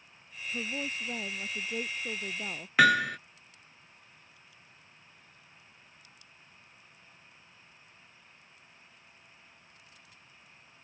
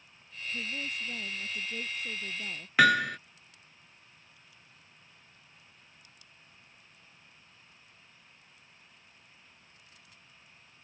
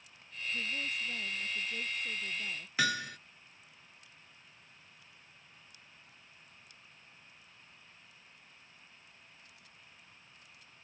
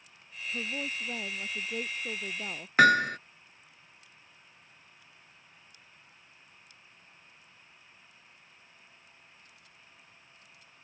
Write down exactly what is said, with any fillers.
Her voice rang like a great silver bell.